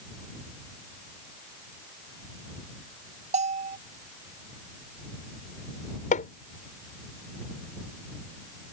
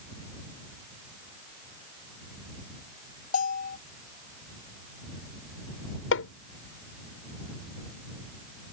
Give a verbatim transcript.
(no speech)